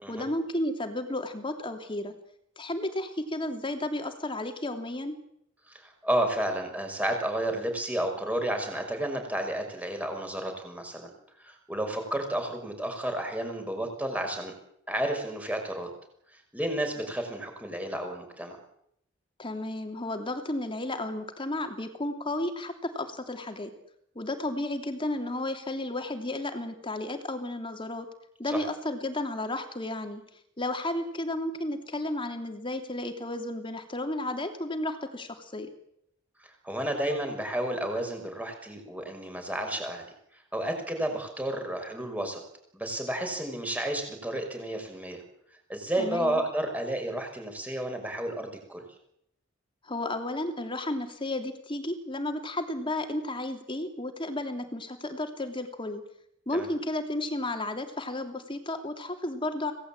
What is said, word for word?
وده اهم. ممكن يسبب له إحباط أو حيرة. تحب تحكي كده إزاي ده بيأثر عليك يوميًا؟ آه فعلًا، آآ ساعات أغيّر لبسي أو قراري عشان أتجنب تعليقات العيلة أو نظراتهم مثلًا، ولو فكّرت أخرج متأخّر أحيانًا بابطّل عشان عارف إنه في اعتراض. ليه الناس بتخاف من حكم العيلة أو المجتمع؟ تمام، هو الضغط من العيلة أو المجتمع بيكون قوي حتى في أبسط الحاجات، وده طبيعي جدًا إن هو يخلي الواحد يقلق من التعليقات أو من النظرات. ده صح. بيأثر جدًا على راحته يعني. لو حابب كده ممكن نتكلم عن إن إزاي تلاقي توازن بين احترام العادات وبين راحتك الشخصية. هو أنا دايمًا باحاول أوازن بين راحتي وإني ما أزعّلش أهلي، أوقات كده باختار حلول وسط، بس باحس إني مش عايش بطريقتي مية في المية. إزاي بقى تمام. أقدر ألاقي راحتي النفسية وأنا باحاول أرضي الكل؟ هو أولًا الراحة النفسية دي بتيجي لما بتحدد بقى أنت عايز إيه وتقبل إنك مش هتقدر ترضي الكل. ممكن تمام. كده تمشي مع العادات في حاجات بسيطة وتحافظ برضه